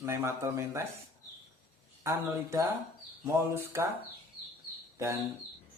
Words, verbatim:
Nematomenthes, Annelida, Mollusca, dan